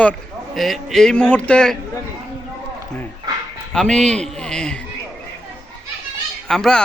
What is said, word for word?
এই মুহূর্তে আমি আমরা